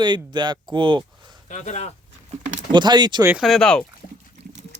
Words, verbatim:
এই দেখো কোথায় দিচ্ছ, এখানে দাও।